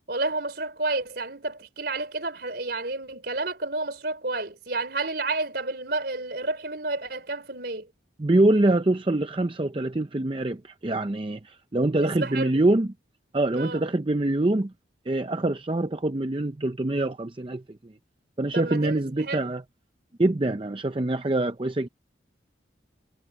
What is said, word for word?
والله هو مشروع كويس، يعني انت بتحكي لي عليه كده مح- يعني من كلامك ان هو مشروع كويس. يعني هل العائد ده بالم... ال- الربح منه هيبقى كام في المية؟ بيقول لي هتوصل ل خمسة وثلاثين في المية ربح يعني. لو انت داخل نسبة حلوة. بمليون، اه لو انت اه. داخل بمليون، آه اخر الشهر تاخد مليون تلتمية وخمسين الف جنيه. فانا طب شايف ما ان هي دي نسبة حلوة. نسبتها جدا، انا شايف ان هي حاجة كويسة.